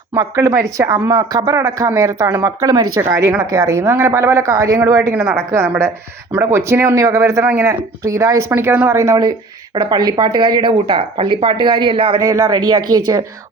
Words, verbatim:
മക്കൾ മരിച്ച അമ്മ ഖബറടക്കാൻ നേരത്താണ് മക്കൾ മരിച്ച കാര്യങ്ങളൊക്കെ അറിയുന്നത്. അങ്ങനെ പല പല കാര്യങ്ങളുമായിട്ട് ഇങ്ങനെ നടക്കുക. നമ്മുടെ നമ്മുടെ കൊച്ചിനെ ഒന്ന് വകവരുത്തണം. ഇങ്ങനെ പ്രീത എസ് പണിക്കർ എന്ന് പറയുന്നവൾ ഇവിടെ പള്ളിപ്പാട്ടുകാരിയുടെ കൂട്ടാണ്. പള്ളിപ്പാട്ടുകാരിയല്ല, അവരെ എല്ലാം റെഡിയാക്കി വെച്ച്